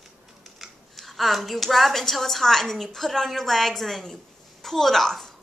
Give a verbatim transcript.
Um, you rub until it's hot, and then you put it on your legs, and then you pull it off.